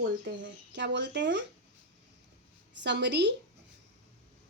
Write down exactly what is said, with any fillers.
बोलते हैं, क्या बोलते हैं? समरी